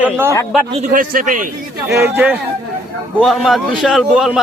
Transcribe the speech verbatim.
একবার যদি ঘরে চেপে এই যে বোয়াল মাছ, বিশাল বোয়াল মাছ।